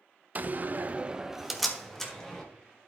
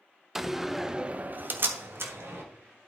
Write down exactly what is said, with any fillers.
(no speech)